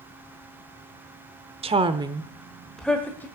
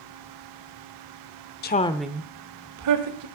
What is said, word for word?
Charming. Perfectly